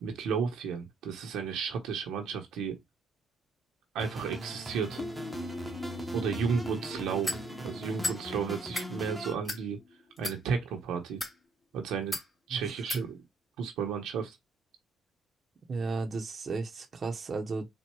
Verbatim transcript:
Midlothian. Das ist eine schottische Mannschaft, die einfach existiert. Oder Jungbutzlau. Also Jungbutzlau hört sich mehr so an wie eine Techno-Party als eine tschechische Fußballmannschaft. Ja, das ist echt krass. Also